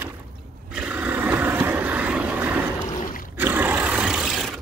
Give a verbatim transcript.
(no speech)